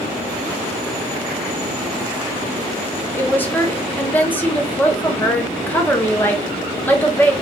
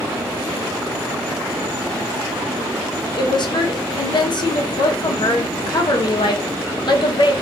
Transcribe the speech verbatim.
It whispered, and then seemed to float from her and cover me like, like a veil.